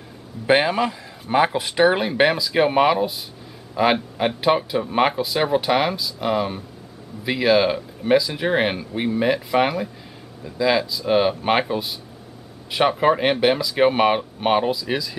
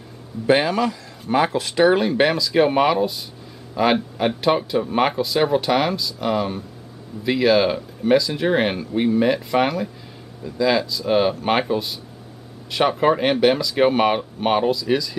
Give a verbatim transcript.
Bama, Michael Sterling, Bama Scale Models. I I talked to Michael several times um, via Messenger, and we met finally. That's uh, Michael's shop cart, and Bama Scale mod Models is his.